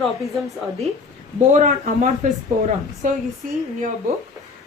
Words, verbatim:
tropisms are the boron, amorphous boron. So you see in your book,